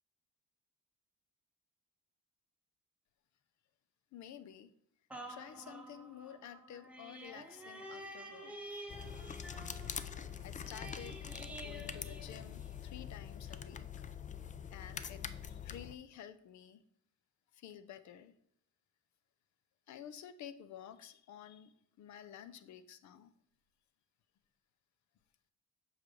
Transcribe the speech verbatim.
Maybe try something more active or relaxing after work. I started going to the gym three times a week and it really helped me feel better. I also take walks on my lunch breaks now.